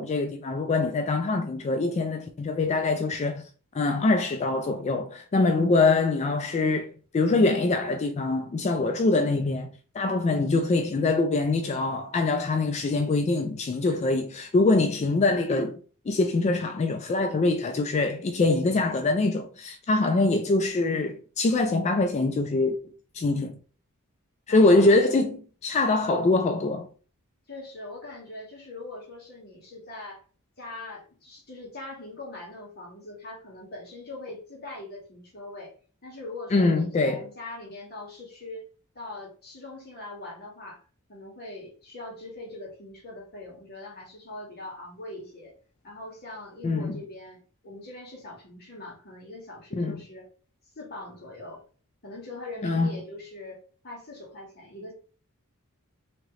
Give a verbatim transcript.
这个地方，如果你在downtown停车，一天的停车费大概就是嗯二十刀左右。那么如果你要是比如说远一点的地方，你像我住的那边，大部分你就可以停在路边，你只要按照它那个时间规定停就可以。如果你停的那个一些停车场那种 flat rate， 就是一天一个价格的那种，它好像也就是七块钱八块钱就是停一停，所以我就觉得就差到好多好多。确实，我感觉就是如果说是你是在家就是家庭购买那种房子，它可能本身就会自带一个停车位，但是如果说你从家里面到市区、嗯、到市中心来玩的话，可能会需要支费这个停车的费用，我觉得还是稍微比较昂贵一些。然后像英国这边、嗯、我们这边是小城市嘛，可能一个小时就是四磅左右、嗯、可能折合人民币也就是快四十块钱一个